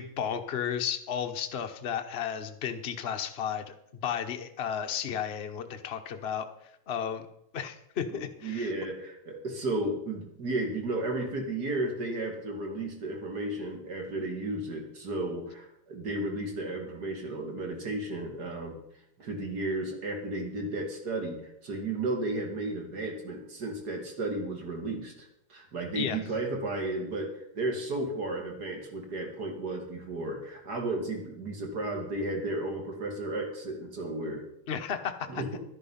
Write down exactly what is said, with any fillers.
bonkers, all the stuff that has been declassified by the uh, C I A and what they've talked about. Um, yeah. So, yeah, you know, every fifty years they have to release the information after they use it. So they released the information on the meditation um, fifty years after they did that study. So, you know, they have made advancements since that study was released. Like they yeah. declassify it, but they're so far in advance what that point was before. I wouldn't be surprised if they had their own Professor X sitting somewhere.